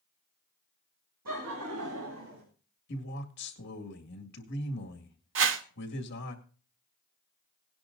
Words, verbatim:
He walked slowly and dreamily, with his eyes